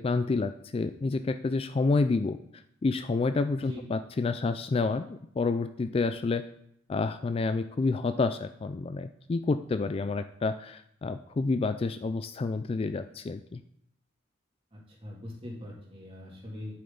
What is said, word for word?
ক্লান্তি লাগছে। নিজেকে একটা যে সময় দিব, এই সময়টা পর্যন্ত জি। পাচ্ছি না শ্বাস নেওয়ার। পরবর্তীতে আসলে আহ মানে আমি খুবই হতাশ এখন। মানে কি করতে পারি? আমার একটা আ খুবই বাজে স অবস্থার মধ্যে দিয়ে যাচ্ছি আরকি। আচ্ছা বুঝতেই পারছি। আসলেই